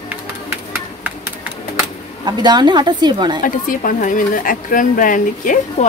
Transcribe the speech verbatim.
අපි දාන්නේ අටසිය පනහයි. අටසිය පනහයි මෙන්න ඇක්‍රන් බ්‍රෑන්ඩ් එකේ